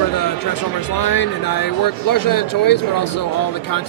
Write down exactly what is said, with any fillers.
for the Transformers line, and I work largely on toys, but also all the content